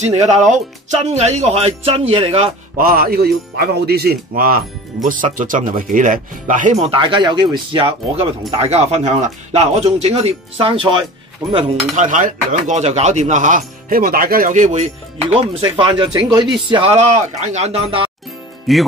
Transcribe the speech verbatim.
先嚟啊，大佬！真嘅，呢個係真嘢嚟噶。哇！呢個要擺翻好啲先。哇！唔好塞咗針入去，幾靚。嗱，希望大家有機會試下。我今日同大家分享啦。嗱，我仲整咗碟生菜，咁啊同太太兩個就搞掂啦吓。希望大家有機會，如果唔食飯就整嗰啲試下啦，簡簡單單。如果